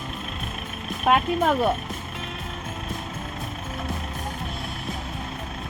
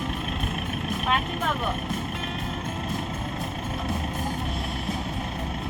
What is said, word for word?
पाठीमागं